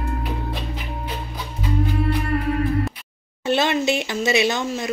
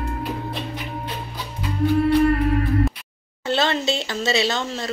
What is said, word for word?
Hello అండి, అందరు ఎలా ఉన్నారు?